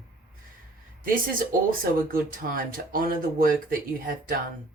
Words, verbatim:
This is also a good time to honour the work that you have done.